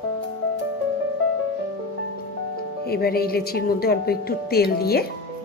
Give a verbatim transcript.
এবারে এই লেচির মধ্যে অল্প একটু তেল দিয়ে